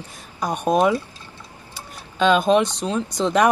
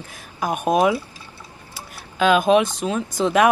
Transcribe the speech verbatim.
a haul a haul soon. So that